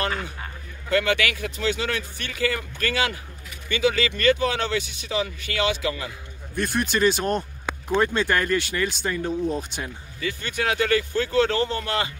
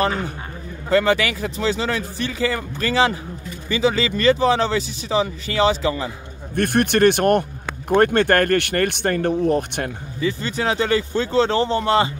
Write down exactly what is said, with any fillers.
Dann habe ich mir gedacht, jetzt muss ich es nur noch ins Ziel bringen. Bin dann lebmiert worden, aber es ist sich dann schön ausgegangen. Wie fühlt sich das an? Goldmedaille, schnellster in der U achtzehn. Das fühlt sich natürlich voll gut an, wenn man